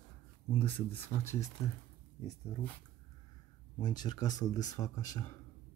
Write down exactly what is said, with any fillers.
unde se desface este, este rupt. Voi încerca să-l desfac așa.